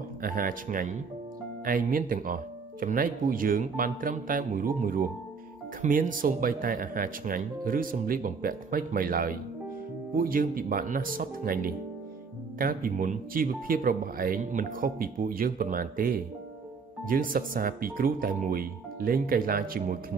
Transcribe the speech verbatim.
อาหารไงไอเมียนตึงออกจำในปูยืงบันตรำตายมือรูมือรูขมิ้นทรงใบตายอาหารไงหรือสมฤทธิ์บ่มแปะไม่ไม่เลยปูยืงปีบานน่าซอบไงนี่การปีมุนจีบเพียบเราบ่ายมันเข้าปีปูยืงประมาณเต้ยืงศึกษาปีครูแต่มวยเล่นไกลาจีมวย